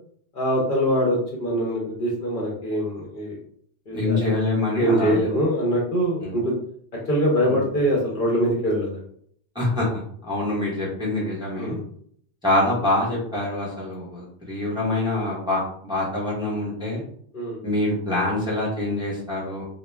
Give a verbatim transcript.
ఆ అవతల వాడొచ్చి మనల్ని గుద్దేసినా మనకేం ఈ ఇది ఏం అంటే చేయలేమని ఏం ఆ! జేయలేము అన్నట్టు హ్మ్. ఉంటుంది. యాక్చువల్‌గా హ్మ్. భయపడితే అసలు రోడ్ల మీదకే వెళ్ళొద్దండి. అవును. మీరు చెప్పింది నిజమే. హ్మ్. చాలా బా చెప్పారు. అసలు తీవ్రమైన వా వాతావరణం ఉంటే హ్మ్. మీరు ప్లాన్స్ ఎలా చేంజ్ జేస్తారు?